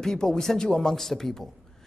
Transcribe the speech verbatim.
People, we sent you amongst the people.